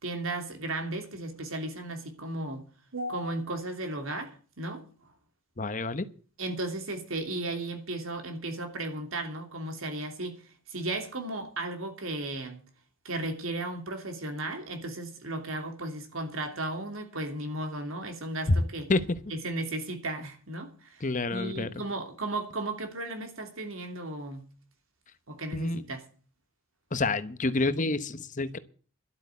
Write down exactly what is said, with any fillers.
tiendas grandes que se especializan así como, como en cosas del hogar, ¿no? Vale, vale. Entonces, este, y ahí empiezo, empiezo a preguntar, ¿no? ¿Cómo se haría así? Si ya es como algo que, que requiere a un profesional, entonces lo que hago pues es contrato a uno y pues ni modo, ¿no? Es un gasto que, que se necesita, ¿no? Claro, Y claro. como, como, como qué problema estás teniendo o, o qué Mm, necesitas. o sea, yo creo que es